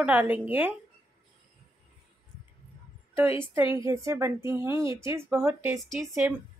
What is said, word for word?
डालेंगे तो इस तरीके से बनती हैं ये चीज़, बहुत टेस्टी। सेम